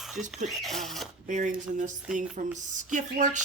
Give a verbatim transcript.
just put uh, bearings in this thing from Skiff Workshop.